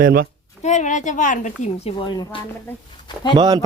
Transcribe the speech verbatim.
เห็นปะเฮ็ดเวลาจะหวานไปถิ่มสิบ่เลยหวานไปเลยบ่